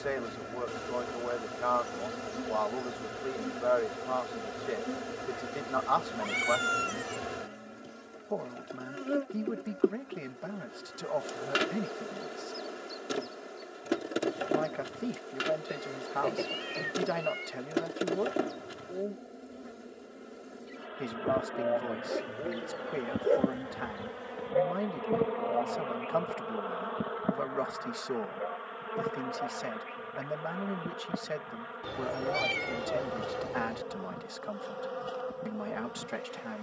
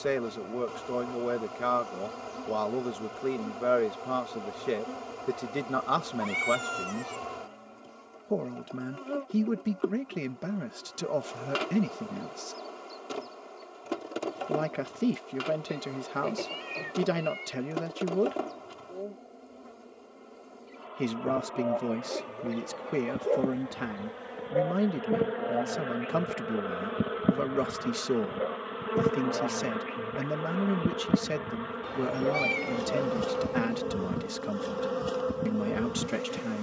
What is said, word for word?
Sailors at work stowing away the cargo while others were cleaning various parts of the ship that he did not ask many questions. Poor old man, he would be greatly embarrassed to offer her anything else. Like a thief, you went into his house. Did I not tell you that you would? His rasping voice, with its queer foreign tang, reminded me, in some uncomfortable way, of a rusty saw. The things he said, and the manner in which he said them, were alike intended to add to my discomfort. In my outstretched hand,